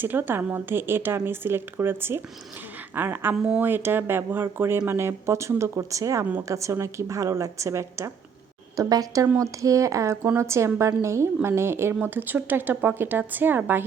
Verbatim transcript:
ছিল, তার মধ্যে এটা আমি সিলেক্ট করেছি। আর আম্মু এটা ব্যবহার করে মানে পছন্দ করছে, আম্মুর কাছেও নাকি ভালো লাগছে ব্যাগটা। তো ব্যাগটার মধ্যে কোনো চেম্বার নেই, মানে এর মধ্যে ছোট্ট একটা পকেট আছে আর বাহির